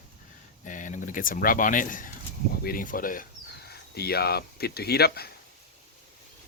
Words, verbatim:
And I'm going to get some rub on it while waiting for the, the uh, pit to heat up.